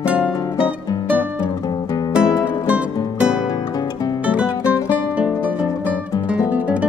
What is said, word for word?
(no speech)